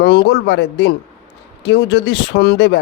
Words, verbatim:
মঙ্গলবারের দিন কেউ যদি সন্ধেবেলা